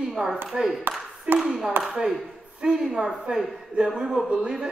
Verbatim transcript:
feeding our faith, feeding our faith, feeding our faith, that we will believe it